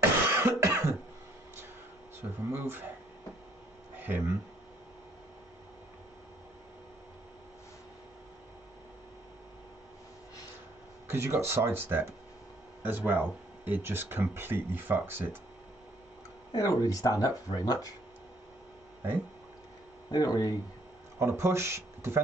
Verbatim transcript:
So if we move him, because you've got sidestep as well, it just completely fucks it. They don't really stand up for very much. Eh? They don't really... On a push, defense